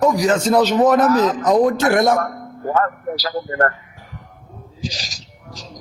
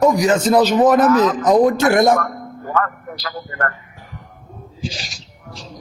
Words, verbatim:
obvious na swi vona mi a wo tirhela